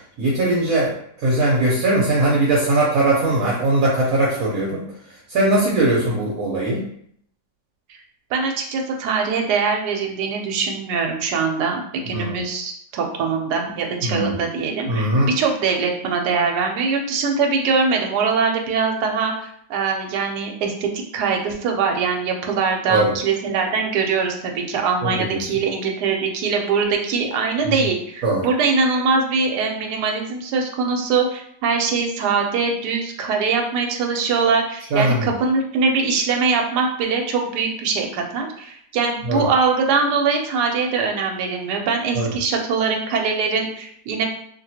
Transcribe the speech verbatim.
Yeterince özen gösterir misin? Sen hani bir de sanat tarafın var. Onu da katarak soruyorum. Sen nasıl görüyorsun bu olayı? Ben açıkçası tarihe değer verildiğini düşünmüyorum şu anda Hı. günümüz toplumunda ya da Hı. çağında diyelim. Hı hı. Birçok devlet buna değer vermiyor. Yurt dışını tabii görmedim. Oralarda biraz daha e, yani estetik kaygısı var. Yani yapılardan, Doğru. kiliselerden görüyoruz tabii ki Doğru Almanya'dakiyle, diyorsun. İngiltere'dekiyle buradaki Hı aynı hı. değil. Doğru. Burada inanılmaz bir e, minimalizm söz konusu. Her şeyi sade, düz, kare yapmaya çalışıyorlar. Yani Şahane. kapının üstüne bir işleme yapmak bile çok büyük bir şey katar. Yani bu Doğru. algıdan dolayı tarihe de önem verilmiyor. Ben eski Doğru. şatoların, kalelerin yine